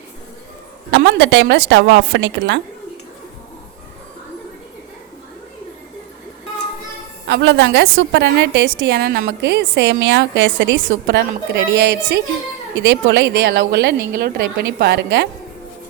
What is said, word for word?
நம்ம இந்த டைமில் ஸ்டவ் ஆஃப் பண்ணிக்கலாம். அவ்வளோதாங்க, சூப்பரான டேஸ்டியான நமக்கு சேமியா கேசரி சூப்பராக நமக்கு ரெடி ஆயிடுச்சு. இதே போல் இதே அளவுகளில் நீங்களும் ட்ரை பண்ணி பாருங்கள்.